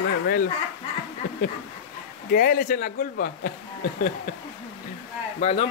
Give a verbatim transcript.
Gemelo. Que a él le echen la culpa. Bueno,